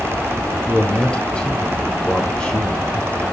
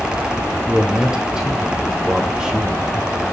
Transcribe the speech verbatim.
Romantic tea, barbecue.